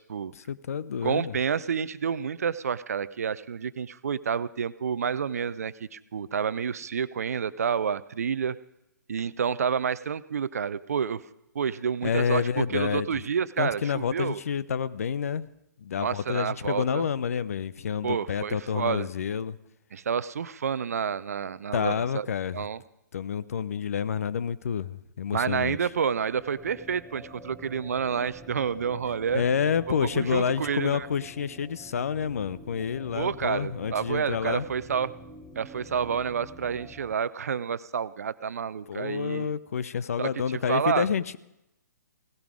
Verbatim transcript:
Tipo, você tá doido. Compensa, e a gente deu muita sorte, cara, que acho que no dia que a gente foi, tava o tempo mais ou menos, né, que, tipo, tava meio seco ainda, tal, a trilha, e então tava mais tranquilo, cara. Pô, eu, pô, a gente deu muita É sorte, porque nos verdade. outros dias, Tanto cara, que na volta a choveu. gente tava bem, né? Da Nossa, volta a na gente pegou na volta, lama, lembra? Enfiando o pô, pé até foi o foda. tornozelo. A gente tava surfando na, na, na lama, Tava, sabe? cara. Então, Tomei um tombinho de lé, mas nada muito mas na ida, emocionante. pô, na ida foi perfeito, pô. A gente encontrou aquele mano lá, a gente deu, deu um rolé. É, Pô, pô, fomos chegou lá, a junto com gente ele, comeu uma né? coxinha cheia de sal, né, mano? Com ele lá, Pô, pô, cara, antes de papo reto, entrar o cara lá. foi sal... o cara foi salvar o negócio pra gente lá, o cara, o negócio salgado, tá maluco Pô, aí. coxinha Só que salgadão do te cara. Ele fez da falar, gente.